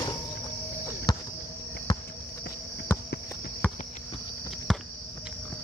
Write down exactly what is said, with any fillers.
(no speech)